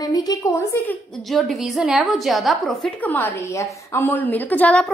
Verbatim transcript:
की कौन सी जो डिवीजन है वो ज्यादा प्रॉफिट कमा रही है? अमूल मिल्क ज्यादा